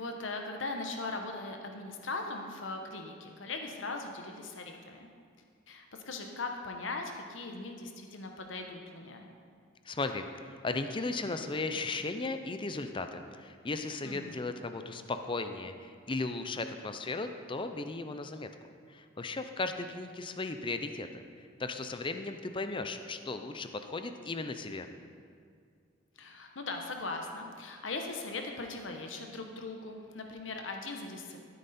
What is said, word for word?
Вот когда я начала работать администратором в клинике, коллеги сразу делились советами. Подскажи, как понять, какие из них действительно подойдут мне? Смотри, ориентируйся на свои ощущения и результаты. Если совет Мгм. делает работу спокойнее или улучшает атмосферу, то бери его на заметку. Вообще, в каждой клинике свои приоритеты, так что со временем ты поймешь, что лучше подходит именно тебе. Ну да, согласна. А если советы противоречат друг другу, например, один за дисциплину,